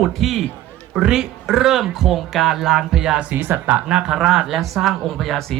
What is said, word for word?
ที่ริเริ่มโครงการลานพญาศรีสัตตนาคราชและสร้างองค์พญาศรี